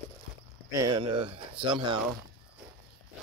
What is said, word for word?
And uh, somehow